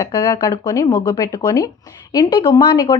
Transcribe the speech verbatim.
చక్కగా కడుక్కొని ముగ్గు పెట్టుకొని ఇంటి గుమ్మాన్ని కూడా